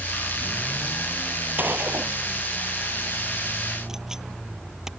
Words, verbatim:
(no speech)